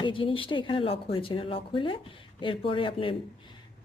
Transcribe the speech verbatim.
এই জিনিসটা এখানে লক হয়েছে না, লক হলে এরপরে আপনি